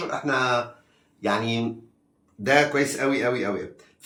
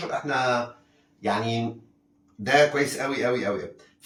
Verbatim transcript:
احنا يعني ده كويس قوي قوي قوي.